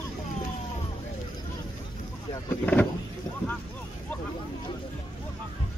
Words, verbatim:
下个礼拜。